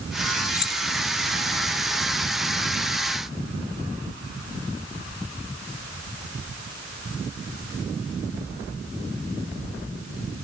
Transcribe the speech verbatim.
(no speech)